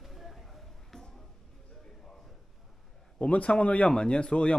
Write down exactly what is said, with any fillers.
我们参观的样板间，所有的样